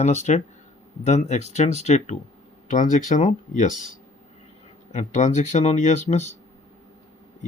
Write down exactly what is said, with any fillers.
final state, then extend state to transaction on yes. And transaction on yes means